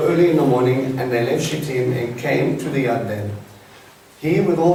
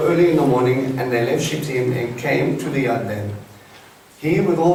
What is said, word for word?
Early in the morning, and they left Shittim and came to the Yarden. He with all